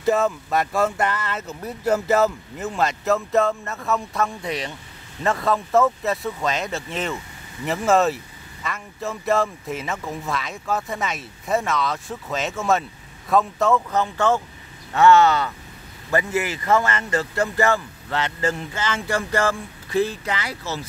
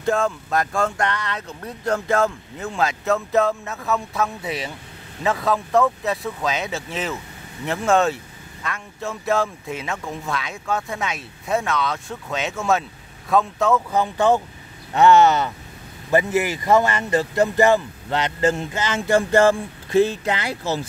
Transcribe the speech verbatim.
Chôm, bà con ta ai cũng biết chôm chôm, nhưng mà chôm chôm nó không thân thiện, nó không tốt cho sức khỏe được nhiều. Những người ăn chôm chôm thì nó cũng phải có thế này, thế nọ, sức khỏe của mình không tốt, không tốt. À, bệnh gì không ăn được chôm chôm, và đừng có ăn chôm chôm khi trái còn